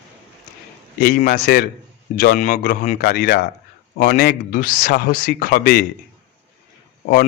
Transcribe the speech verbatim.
এই মাসের জন্মগ্রহণকারীরা অনেক দুঃসাহসিক হবে।